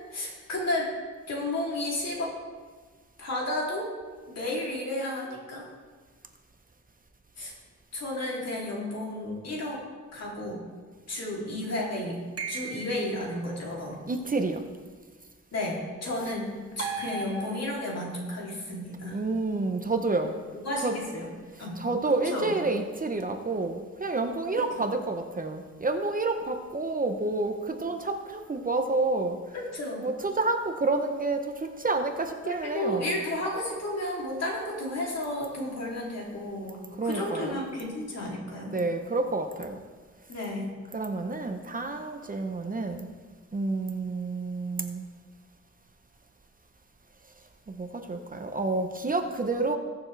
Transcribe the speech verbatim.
근데 연봉 이십억 받아도 매일 일해야 하니까 저는 그냥 연봉 일억 하고 주 이 회 매일 주 이 회 일하는 거죠. 이틀이요? 네, 저는 그냥 연봉 일억에 만족하겠습니다. 음, 저도요. 뭐 하시겠어요? 저도 그쵸? 일주일에 이틀 일하고 그냥 연봉 일억 받을 것 같아요. 연봉 일억 받고 뭐 그 돈 차곡차곡 모아서 그쵸. 뭐 투자하고 그러는 게 더 좋지 않을까 싶긴 해요. 일 더 하고 싶으면 뭐 다른 거 더 해서 돈 벌면 되고 그 정도면 괜찮지 않을까요? 네, 그럴 것 같아요. 네. 그러면은 다음 질문은 음... 뭐가 좋을까요? 어, 기억 그대로